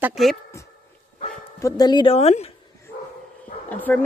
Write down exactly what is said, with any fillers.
takip. Put the lid on. And for me,